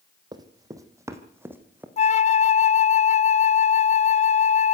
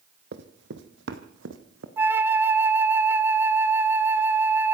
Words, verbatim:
(no speech)